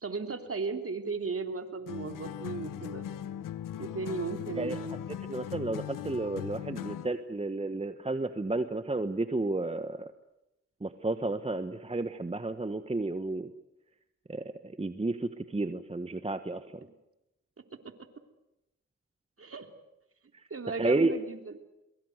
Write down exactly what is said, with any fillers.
Tapi ntar sayang sih sih مثلا موظفين وكده وتاني يوم يعني كده حسيت ان مثلا لو دخلت ل- لواحد مثال ل- ل- لخزنة في البنك مثلا واديته آه، مصاصة مثلا اديته حاجة بيحبها مثلا ممكن يقوم آه، يديني فلوس كتير مثلا مش بتاعتي اصلا. تبقى جامدة تخيلي جدا.